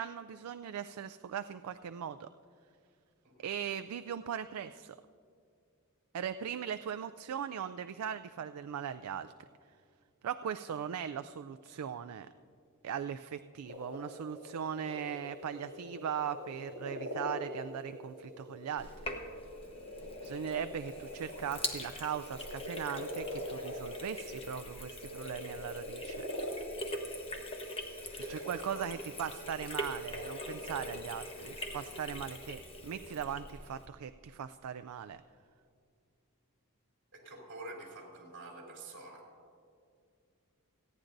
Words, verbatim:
hanno bisogno di essere sfogati in qualche modo e vivi un po' represso. Reprimi le tue emozioni onde evitare di fare del male agli altri. Però questo non è la soluzione all'effettivo, una soluzione palliativa per evitare di andare in conflitto con gli altri. Bisognerebbe che tu cercassi la causa scatenante e che tu risolvessi proprio questi problemi alla radice. Se c'è qualcosa che ti fa stare male, non pensare agli altri, fa stare male te. Metti davanti il fatto che ti fa stare male.